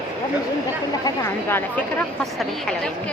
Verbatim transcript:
كل حاجة عنده على فكرة خاصة بالحلويات.